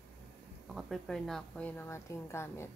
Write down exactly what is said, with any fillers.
Naka-prepare na ako. Yun ang ating gamit.